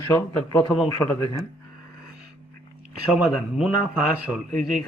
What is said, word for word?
তার প্রথম অংশটা দেখেন। সমাধান মুনাফা আসল, এই যে